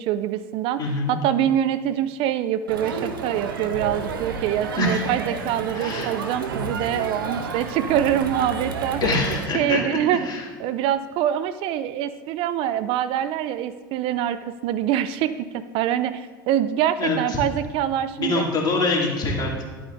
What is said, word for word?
gibisinden. Hı hı. Hatta benim yöneticim şey yapıyor, böyle şaka yapıyor birazcık, diyor ki ya siz yapay zekâları işe alacağım, sizi de o an işte çıkarırım muhabbeti. Şey, biraz ko ama şey espri ama ba derler ya esprilerin arkasında bir gerçeklik yatar. Hani e, gerçekten Evet. yapay zekâlar Bir şimdi noktada oraya gidecek artık.